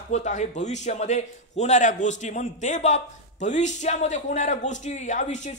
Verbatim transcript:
दाखवत आहे भविष्यामध्ये होणाऱ्या गोष्टी. म्हणून देवबाप भविष्यामध्ये होणाऱ्या गोष्टी याविषयी